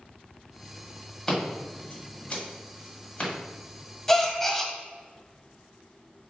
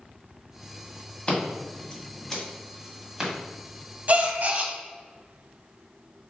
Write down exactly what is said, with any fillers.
(no speech)